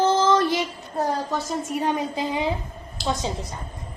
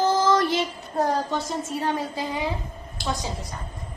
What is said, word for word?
तो ये क्वेश्चन सीधा मिलते हैं क्वेश्चन के साथ।